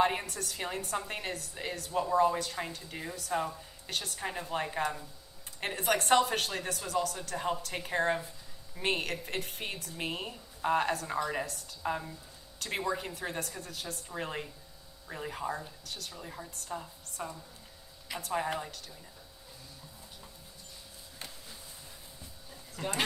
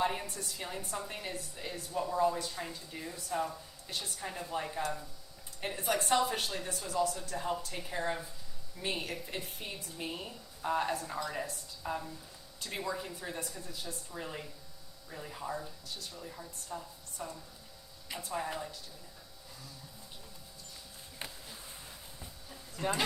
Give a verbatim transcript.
audience is feeling something is is what we're always trying to do. So it's just kind of like, um, it, it's like selfishly, this was also to help take care of me. It, it feeds me uh, as an artist um, to be working through this, because it's just really, really hard. It's just really hard stuff. So that's why I liked doing it. Yeah.